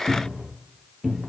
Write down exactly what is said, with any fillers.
(no speech)